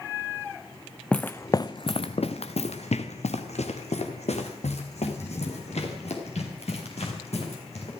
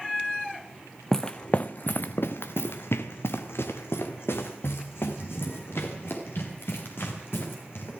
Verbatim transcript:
(no speech)